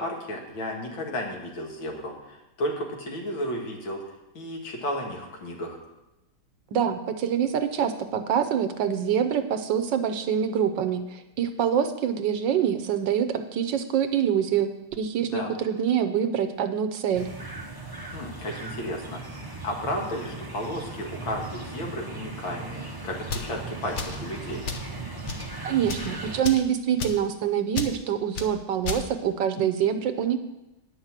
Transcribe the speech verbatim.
парке я никогда не видел зебру, только по телевизору видел и читал о них в книгах. Да, по телевизору часто показывают, как зебры пасутся большими группами. Их полоски в движении создают оптическую иллюзию, и хищнику Да, труднее выбрать одну цель. м, как интересно. А правда ли, что полоски у каждой зебры уникальные, как отпечатки пальцев у людей? Конечно, ученые действительно установили, что узор полосок у каждой зебры уникален.